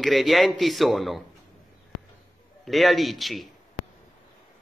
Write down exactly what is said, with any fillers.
Gli ingredienti sono le alici,